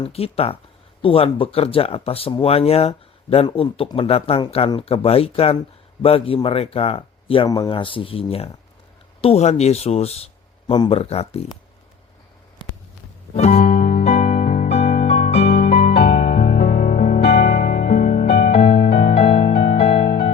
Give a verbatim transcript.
kita. Tuhan bekerja atas semuanya dan untuk mendatangkan kebaikan bagi mereka yang mengasihinya. Tuhan Yesus memberkati.